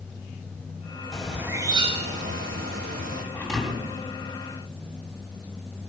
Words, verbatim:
(no speech)